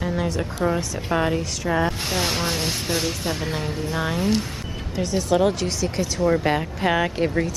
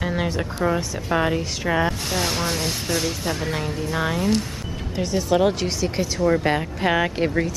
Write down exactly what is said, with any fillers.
And there's a corset body strap. That one is thirty-seven ninety-nine. There's this little Juicy Couture backpack. It retails